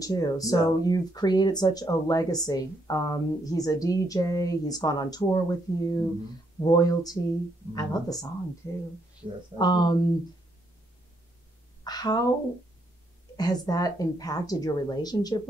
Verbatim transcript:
too. So yeah. You've created such a legacy. Um, he's a D J. He's gone on tour with you. Mm-hmm. Royalty. Mm-hmm. I love the song too. Yes, um, how has that impacted your relationship